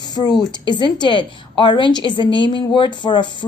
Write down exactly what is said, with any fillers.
fruit, isn't it? Orange is a naming word for a fruit.